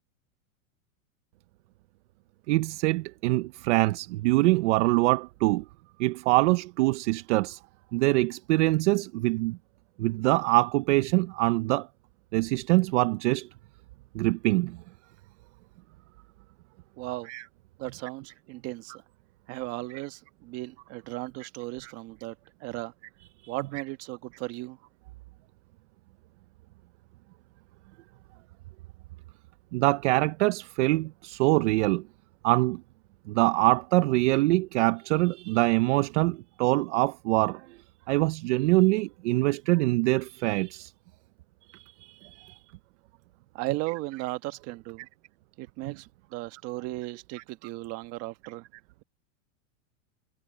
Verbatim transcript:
It's set in France during World War two. It follows two sisters, their experiences with, with the occupation and the resistance were just gripping. Wow, that sounds intense. I have always been uh, drawn to stories from that era. What made it so good for you? The characters felt so real, and the author really captured the emotional toll of war. I was genuinely invested in their fates. I love when the authors can do. It makes the story stick with you longer after